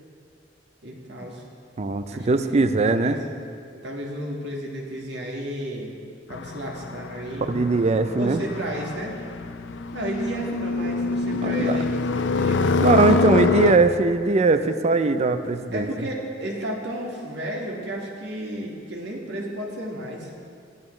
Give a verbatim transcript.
e tal. Ó, se Deus quiser, né? Talvez um presidentezinho aí pra se lascar aí. Pode ir de F, né? Torcer pra isso, né? Não, I D F não, mas torcer pra ele. Não, então, I D F, I D F, sair da É porque presidência. ele tá tão velho que acho que, que nem preso pode ser mais.